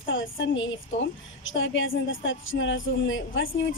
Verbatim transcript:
Сомнений в том, что обязаны достаточно разумны, вас не удивляет.